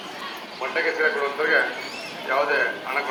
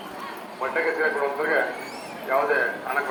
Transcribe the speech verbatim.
ಮಟ್ಟಕ್ಕೆ ಸೇರಿಕೊಳ್ಳುವಂತವರಿಗೆ ಯಾವುದೇ ಹಣ